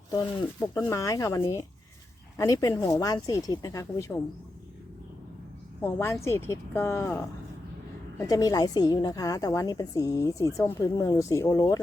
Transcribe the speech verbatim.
ต้นปลูกต้นไม้ค่ะวันนี้อันนี้เป็นหัวว่านสี่ทิศนะคะคุณผู้ชมหัวว่านสี่ทิศก็มันจะมีหลายสีอยู่นะคะแต่ว่านี่เป็นสีสีส้มพื้นเมืองหรือสีโอรส